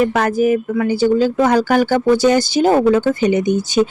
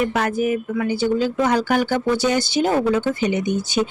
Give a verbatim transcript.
বাজে মানে যেগুলো একটু হালকা হালকা পচে আসছিলো ওগুলোকে ফেলে দিয়েছি।